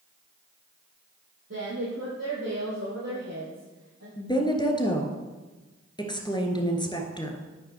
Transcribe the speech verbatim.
Then they put their veils over their heads. And Benedetto, exclaimed an inspector.